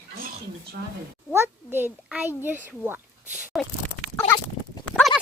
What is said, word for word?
What did I just watch? Oh my gosh! Oh my gosh!